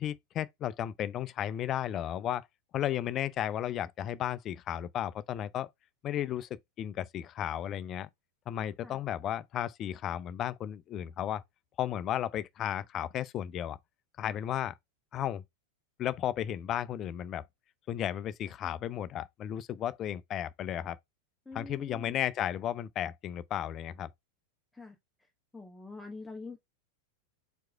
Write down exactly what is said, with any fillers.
ที่แค่เราจำเป็นต้องใช้ไม่ได้เหรอว่าเพราะเรายังไม่แน่ใจว่าเราอยากจะให้บ้านสีขาวหรือเปล่าเพราะตอนนั้นก็ไม่ได้รู้สึกอินกับสีขาวอะไรเงี้ยทำไมจะต้องค่ะแบบว่าทาสีขาวเหมือนบ้านคนอื่นๆเขาอะพอเหมือนว่าเราไปทาขาวแค่ส่วนเดียวอะกลายเป็นว่าอ้าวแล้วพอไปเห็นบ้านคนอื่นมันแบบส่วนใหญ่มันเป็นสีขาวไปหมดอะมันรู้สึกว่าตัวเองแปลกไปเลยอะครับอืทั้งที่ยังไม่แน่ใจมเลยว่ามันแปลกจริงหรือเปล่าอะไรเงี้ยครับ ค่ะอ๋ออันนี้เรายิ่ง